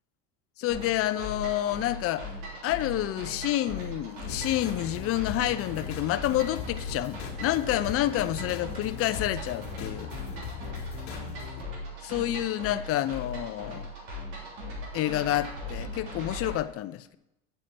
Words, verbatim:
それであのーなんかあるシーンシーンに自分が入るんだけどまた戻ってきちゃう、何回も何回もそれが繰り返されちゃうっていう、そういうなんかあのー映画があって結構面白かったんですけど。